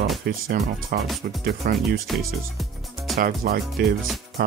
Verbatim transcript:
of H T M L class with different use cases. Tags like divs,